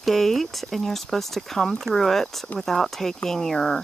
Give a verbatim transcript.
gate, and you're supposed to come through it without taking your